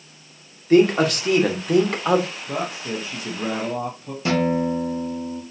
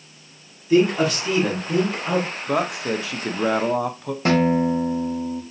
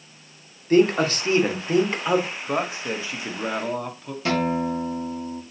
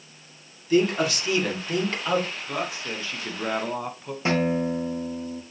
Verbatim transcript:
Think of Steven. Think of... Buck said she could rattle off... Po